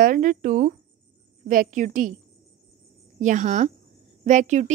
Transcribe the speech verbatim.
Turn to vacuity. यहाँ vacuity